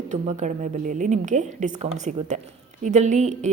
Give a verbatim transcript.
ತುಂಬ ಕಡಿಮೆ ಬೆಲೆಯಲ್ಲಿ ನಿಮಗೆ ಡಿಸ್ಕೌಂಟ್ ಸಿಗುತ್ತೆ. ಇದರಲ್ಲಿ